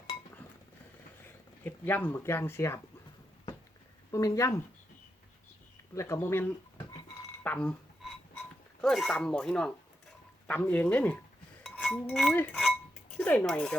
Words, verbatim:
เฮ็ดย่ำหมึกย่างเสียบโมเมนย่ำแล้วก็โมเมนตำเพิ่นตำบอกพี่น้องตำเองเนี่ยนี่อุ้ยที่ได้หน่อยแต่